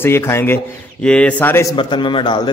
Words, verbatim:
ये खाएंगे। ये सारे इस बर्तन में मैं डाल देता